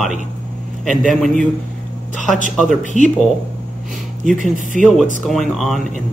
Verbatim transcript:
body. And then when you touch other people, you can feel what's going on in